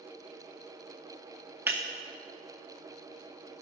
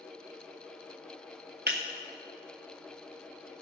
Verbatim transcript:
(no speech)